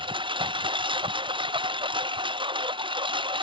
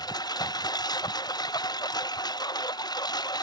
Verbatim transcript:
(no speech)